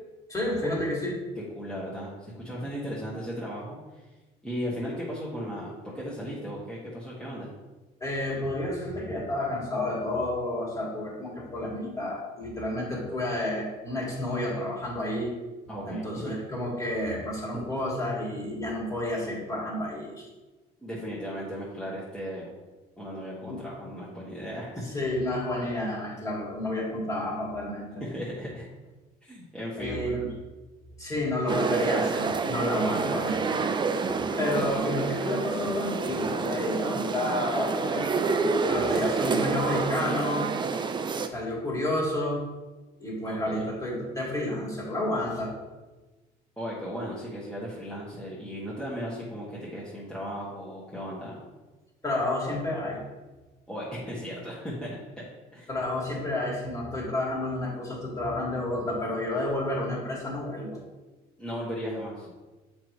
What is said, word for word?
Sí, fíjate que sí. Qué cool, la verdad. Se escucha bastante interesante ese trabajo. Y al final, ¿qué pasó con la... ¿Por qué te saliste? ¿O qué, qué pasó? ¿Qué onda? Eh, podría decirte que ya estaba cansado de todo, o sea, tuve como que problemitas. Literalmente tuve eh, una exnovia trabajando ahí, Ah, ok. entonces como que pasaron cosas y ya no podía seguir trabajando ahí. Definitivamente mezclar este, una novia con un trabajo no es buena idea. Sí, no es buena idea mezclar novia con trabajo realmente. En fin, bro. Y sí, no lo volvería a hacer, no lo aguanto. Pero fíjate que le pasó algo similar. Ella anda, anda ya con un sueño americano, salió curioso y pues ahorita estoy de freelancer, lo aguanta. Oye, qué bueno, sí que sigas de freelancer. Y no te da miedo así como que te quedes sin trabajo, ¿qué onda? Trabajo siempre hay, Oye, es cierto. trabajo siempre hay. Si no estoy trabajando en una cosa, estoy trabajando en otra, pero yo de volver a una empresa no vuelvo. No volverías jamás.